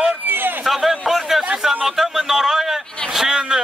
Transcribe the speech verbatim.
Să avem pârtea și să notăm în noroaie și în